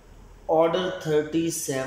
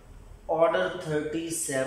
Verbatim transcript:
Order thirty-seven.